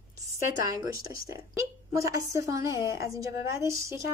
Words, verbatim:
سه تا انگشت داشته. متاسفانه از اینجا به بعدش یکم